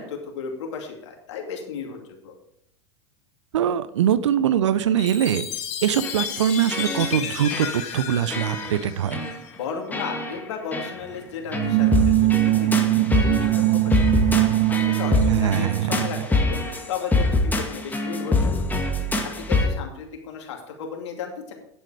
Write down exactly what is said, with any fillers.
তথ্যগুলো প্রকাশিত হয়, তাই বেশ নির্ভরযোগ্য। তো নতুন কোনো গবেষণা এলে এসব প্ল্যাটফর্মে আসলে কত দ্রুত তথ্যগুলো আসলে আপডেটেড হয়? বড় কোনো আপডেট বা গবেষণা লিস্ট যেটা হচ্ছে সাথে সাথে সোশ্যাল মিডিয়া হ্যাঁ, সময় লাগতে পারে। তবে তথ্য কিন্তু বেশ নির্ভরযোগ্য। আপনি কি সাম্প্রতিক কোনো স্বাস্থ্য খবর নিয়ে জানতে চান?